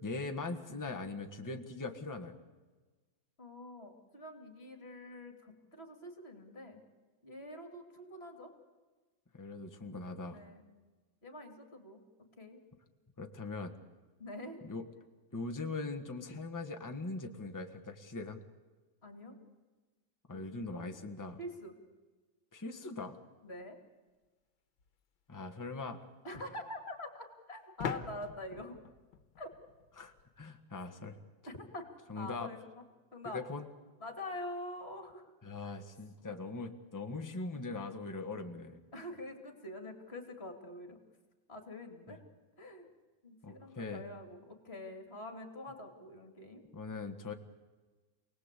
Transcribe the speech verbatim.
얘만 쓰나요? 아니면 주변 기기가 필요하나요? 어, 주변 기기를 곁들여서 쓸 수도 있는데, 얘로도 충분하죠? 그래도 충분하다. 네. 얘만 있어도 뭐, 오케이. 그렇다면 네. 요 요즘은 좀 사용하지 않는 제품인가요? 살짝 시대상? 아니요. 아, 요즘도 많이 쓴다. 필수. 필수다. 네. 아, 설마. 알았다, 알았다, 이거. 아, 설. 아, 정답. 알겠어. 정답. 휴대폰? 맞아요. 아, 진짜 너무 너무 쉬운 문제 나와서 오히려 어렵네. 그, 그치. 약간 그랬을 것 같아, 오히려. 아, 재밌는데? 네. 시간 좀 오케이. 달라고. 오케이. 다음엔 또 하자고, 이런 게임. 이거는 저